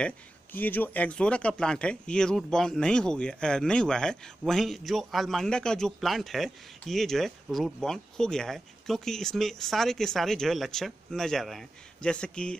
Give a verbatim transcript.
है कि ये जो एक्सोरा का प्लांट है ये रूट बाउंड नहीं हो गया नहीं हुआ है, वहीं जो अल्मांडा का जो प्लांट है ये जो है रूट बाउंड हो गया है, क्योंकि इसमें सारे के सारे जो है लक्षण नजर आ रहे हैं, जैसे कि